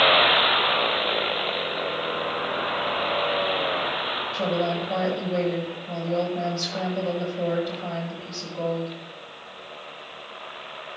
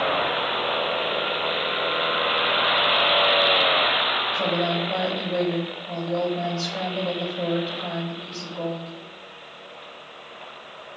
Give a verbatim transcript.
Trouble then quietly waited while the old man scrambled on the floor to find the piece of gold.